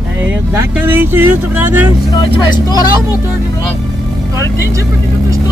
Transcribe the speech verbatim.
É exatamente isso, brother. Senão a gente vai estourar o motor de novo. Agora eu entendi por que eu tô estourando.